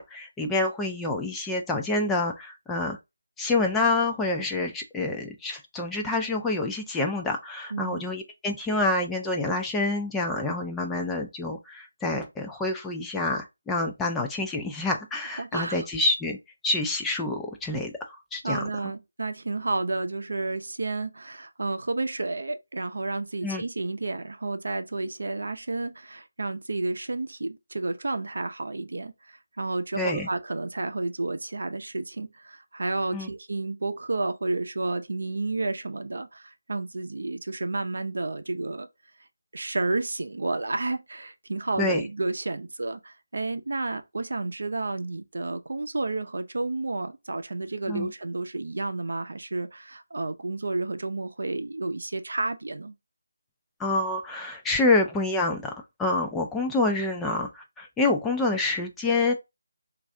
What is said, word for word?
里边会有一些早间的呃新闻呐、或者是呃，总之它是会有一些节目的啊，我就一边听啊，一边做点拉伸，这样，然后你慢慢的就再恢复一下，让大脑清醒一下，然后再继续去洗漱之类的，是这啊，样的。那那挺好的，就是先，呃，喝杯水，然后让自己嗯清醒一点，然后再做一些拉伸，让自己的身体这个状态好一点，然后之后的对，话可能才会做其他的事情，还要嗯听听播客，或者说听听音乐什么的，让自己就是慢慢的这个神儿醒过来，挺好的一对。个选择。哎，那我想知道你的工作日和周末早晨的这个流嗯。程都是一样的吗？还是，呃，工作日和周末会有一些差别呢？哦，是不一样的。嗯，我工作日呢，因为我工作的时间